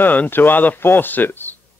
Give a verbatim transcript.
turn to other forces.